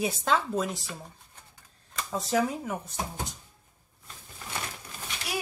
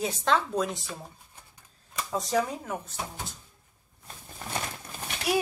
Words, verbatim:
Y está buenísimo. O sea, a mí nos gusta mucho.